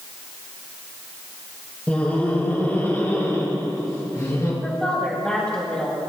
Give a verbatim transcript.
Her father laughed a little.